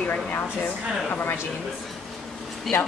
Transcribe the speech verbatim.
Right now too, over my jeans. No.